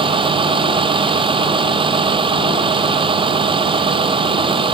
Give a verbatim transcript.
(no speech)